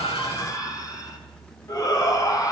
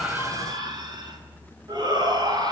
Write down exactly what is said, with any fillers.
(no speech)